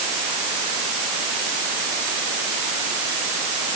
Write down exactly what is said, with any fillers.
(no speech)